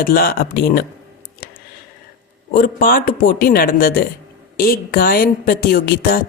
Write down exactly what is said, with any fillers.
அப்படின்னு. ஒரு பாட்டு போட்டி நடந்தது. एक गायन प्रतियोगिता